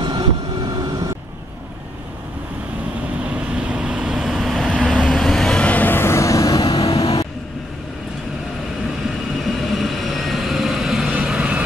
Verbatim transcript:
(no speech)